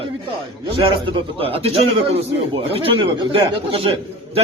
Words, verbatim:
Ще раз тебе питаю. А ти чого не виконав свій обов'язок? А ти чого не виконав? Де? Покажи.